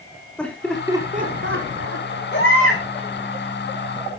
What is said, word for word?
(no speech)